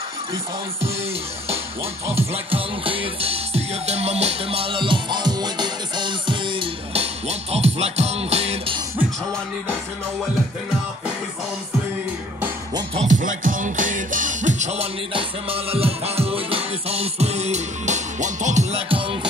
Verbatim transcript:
We found sweet, one tough like concrete. See if them a move them all along how we did the sound sweet. One tough like concrete. Rich how I need us, you know we're letting off. We found sweet, one tough like concrete. Rich how I need us, them all along how we did the sound sweet. One tough like concrete.